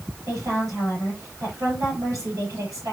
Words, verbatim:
They found, however, that from that mercy they could expect